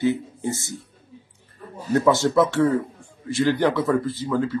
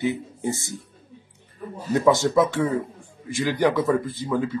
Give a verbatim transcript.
été ainsi. Ne pensez pas que, je le dis encore une fois de plus, ne